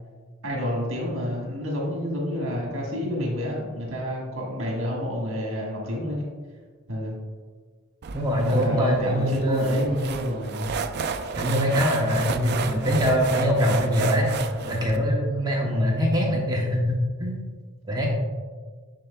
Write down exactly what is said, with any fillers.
idol nổi tiếng mà nó giống như giống như là ca sĩ với mình vậy á, người ta có đầy người hâm mộ, người nổi tiếng luôn đấy. Ừ. Đúng rồi, tôi cũng coi kiểu chuyên môn đấy, như mấy hát là để cho phải yêu cầu nhiều đấy, là kiểu mấy ông mà hát hát này kia rồi hát